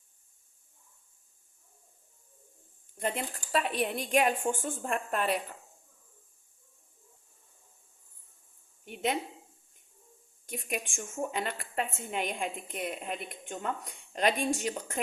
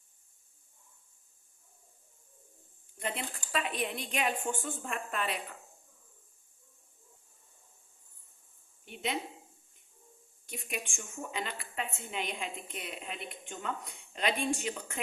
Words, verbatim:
غادي نقطع يعني كاع الفصوص بهذه الطريقه. اذا كيف كتشوفوا انا قطعت هنايا هذيك هذيك الثومه. غادي نجيب